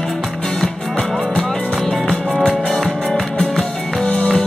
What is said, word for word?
(no speech)